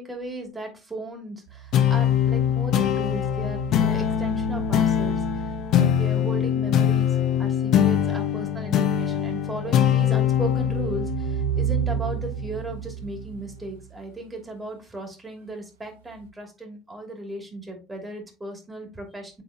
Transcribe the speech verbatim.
takeaway is that phones are like more than tools, they are the extension of ourselves. Like they are holding memories, our secrets, our personal information, and following these unspoken rules isn't about the fear of just making mistakes. I think it's about fostering the respect and trust in all the relationship, whether it's personal, professional,